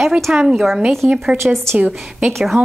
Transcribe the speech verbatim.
every time you're making a purchase to make your home